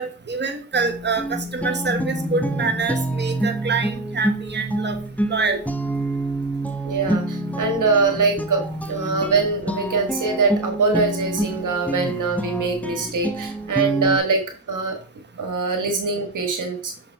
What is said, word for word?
Even cu- uh, customer service, good manners make a client happy and love loyal. Yeah, and uh, like uh, uh, when we can say that apologizing uh, when uh, we make mistake, and uh, like uh, uh, listening patience.